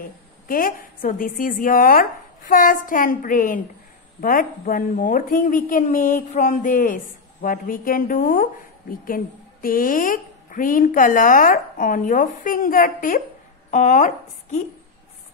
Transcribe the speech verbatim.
Okay, so this is your first handprint. But one more thing we can make from this. What we can do? We can take green color on your fingertip और इसकी